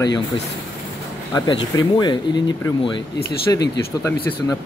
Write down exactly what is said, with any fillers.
емкость. Опять же, прямое или не прямое. Если шейвинги, что там, естественно,